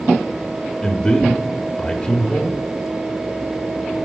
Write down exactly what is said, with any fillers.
And then I came home.